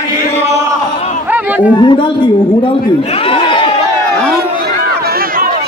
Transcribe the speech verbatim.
unggu dalgi unggu dalgi